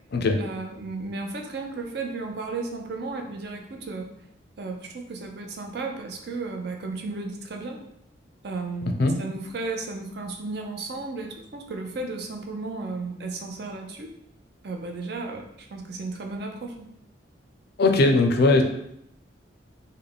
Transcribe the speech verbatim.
OK. Heu, mais en fait, rien que le fait de lui en parler simplement et de lui dire: «Écoute, heu heu, je trouve que ça peut être sympa parce que, heu, bah, comme tu me le dis très bien, hem, Mmh mh. ça nous ferait ça nous ferait un souvenir ensemble et tout». Je pense que le fait de simplement, hem, être sincère là-dessus, heu, bah, déjà, heu, je pense que c'est une très bonne approche. OK, donc ouais